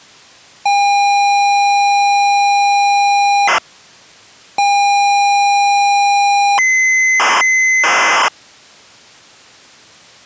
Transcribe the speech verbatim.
(no speech)